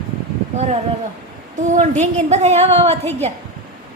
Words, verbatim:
અરે અરે તું ઢીંગીને બધા આવા આવા થઈ ગયા.